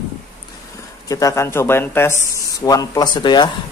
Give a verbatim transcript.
Kita akan cobain tes OnePlus itu ya.